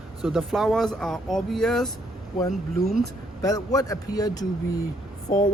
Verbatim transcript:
So the flowers are obvious when bloomed, but what appear to be four